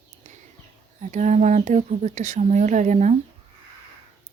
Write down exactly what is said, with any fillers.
এটা বানাতেও খুব একটা সময়ও লাগে না।